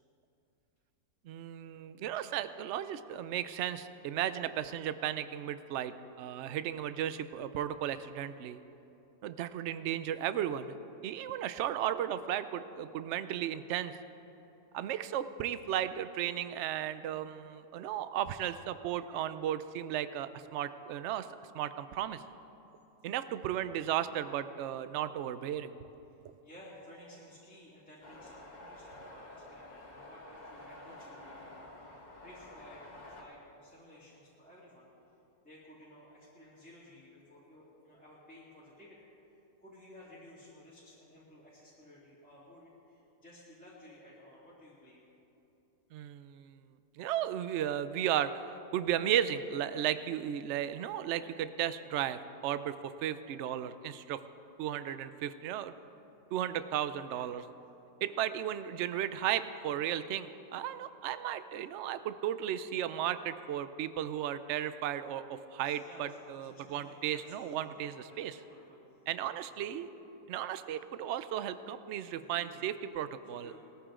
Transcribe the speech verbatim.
Mm, you know, psychologists uh, make sense. Imagine a passenger panicking mid-flight, uh, hitting emergency p- uh, protocol accidentally. You know, that would endanger everyone. E- Even a short orbital flight could uh, could mentally intense. A mix of pre-flight uh, training and um, you know optional support on board seem like a, a smart you know s- smart compromise. Enough to prevent disaster, but uh, not overbearing. Yeah, training seems key, and that brings up another sci-fi aspect. What if we had virtual reality, pre-flight, flight simulations for everyone? They could, you know, experience zero G before you know ever paying for the ticket. Could V R reduce, you know, risks and improve accessibility, or would it just be luxury add-on? What do you believe? Mm, you know, V- uh, V R would be amazing. Like, like you, like you know, like you can test drive orbit for fifty dollars instead of two hundred and fifty, you know, two hundred thousand dollars. It might even generate hype for real thing. I know. I might, you know, I could totally see a market for people who are terrified or, of height, Yeah, but uh, but want to taste, no, want to taste the space. And honestly, and honestly, it could also help companies refine safety protocol.